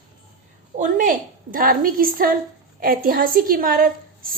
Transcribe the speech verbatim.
उनमें धार्मिक स्थल, ऐतिहासिक इमारत,